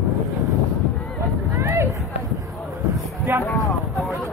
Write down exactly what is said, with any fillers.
Bianca.